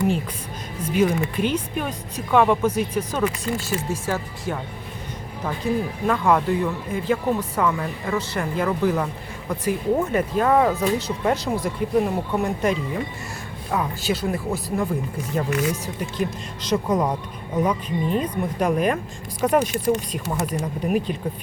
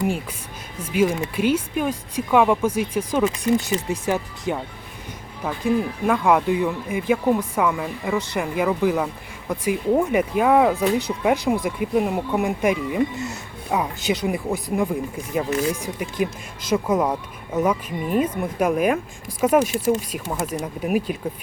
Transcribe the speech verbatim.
Мікс з білими кріспі, ось цікава позиція, сорок сім шістдесят п'ять. Так, і нагадую, в якому саме рошен я робила оцей огляд, я залишу в першому закріпленому коментарі. А, ще ж у них ось новинки з'явилися, такі шоколад Лакмі з мигдалем. Сказали, що це у всіх магазинах буде, не тільки в